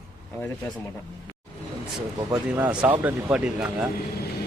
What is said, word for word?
அவன் எதுவும் பேச மாட்டான். இப்போ பார்த்தீங்கன்னா சாப்பிட நிப்பாட்டியிருக்காங்க.